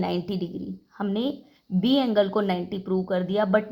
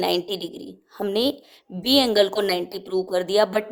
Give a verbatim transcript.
Ninety degree. हमने B angle को ninety prove कर दिया, बट